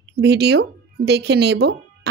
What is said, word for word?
Video দেখে নেব।